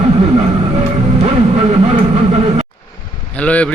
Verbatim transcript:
Hello.